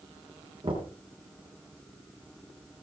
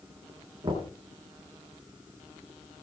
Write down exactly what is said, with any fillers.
(no speech)